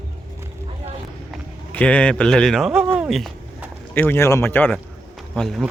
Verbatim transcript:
ကဲပလဲလေးနော်အေးဟိုညလောက်မှကြောက်တာဟော